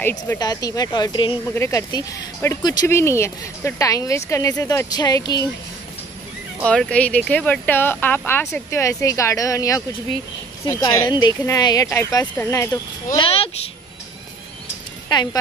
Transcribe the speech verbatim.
Rides बताती, मैं toy train वगैरह करती, बट कुछ भी नहीं है। तो टाइम वेस्ट करने से तो अच्छा है कि और कहीं देखे। बट आप आ सकते हो ऐसे ही गार्डन या कुछ भी, सिर्फ अच्छा गार्डन देखना है या टाइम पास करना है तो लक्ष्य टाइम पास